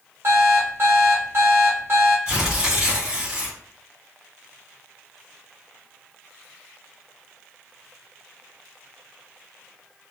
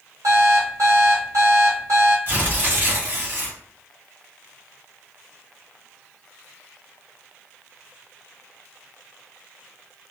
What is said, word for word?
(no speech)